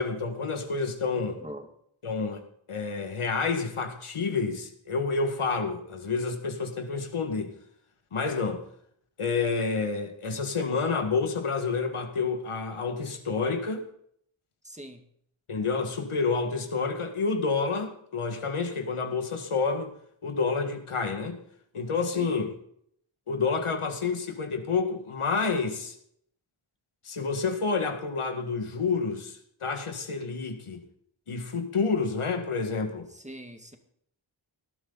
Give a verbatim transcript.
Então, quando as coisas estão, estão é, reais e factíveis, eu, eu falo. Às vezes as pessoas tentam esconder, mas não. É, essa semana a Bolsa Brasileira bateu a alta histórica. Sim. Entendeu? Ela superou a alta histórica. E o dólar, logicamente, porque quando a Bolsa sobe, o dólar cai, né? Então, assim, o dólar caiu para cinco e cinquenta e pouco, mas se você for olhar para o lado dos juros, taxa Selic e futuros, né? Por exemplo. Sim, sim.